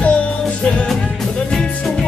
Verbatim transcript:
ocean.